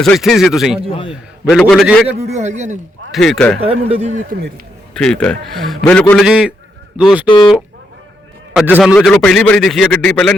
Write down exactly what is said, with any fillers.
ਸੋ ਇੱਥੇ ਸੀ ਤੁਸੀਂ ਬਿਲਕੁਲ ਜੀ ਵੀਡੀਓ ਹੈਗੀਆਂ ਨੇ ਜੀ ਠੀਕ ਹੈ ਇਹ ਮੁੰਡੇ ਦੀ ਵੀ ਇੱਕ ਮੇਰੀ ਠੀਕ ਹੈ ਬਿਲਕੁਲ ਜੀ ਦੋਸਤੋ ਅੱਜ ਸਾਨੂੰ ਤਾਂ ਚਲੋ ਪਹਿਲੀ ਵਾਰੀ ਦੇਖੀ ਹੈ ਗੱਡੀ ਪਹਿਲਾਂ